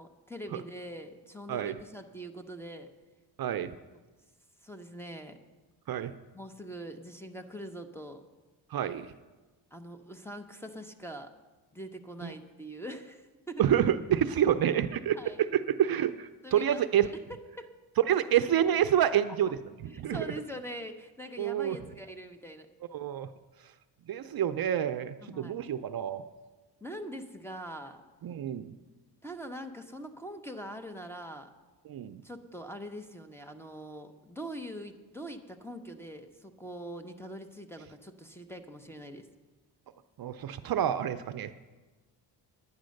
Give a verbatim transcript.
テレビで超能はい。力者っていうことで、はい。そうですね、はい。もうすぐ地震が来るぞと、はい。あの、うさんくささしか出てこないっていう。ですよね。はい。すとりあえず、みません。S、とりあえず エスエヌエス は炎上でしたね。そうですよね。なんかやばいやつがいるみたいな。うんですよね。ちょっとどうしようはかな。い。なんですが、うん。ただなんかその根拠があるなら、うん。ちょっとあれですよね。あの、どういう、どういった根拠でそこにたどり着いたのかちょっと知りたいかもしれないです。あそしたら、あれですかね。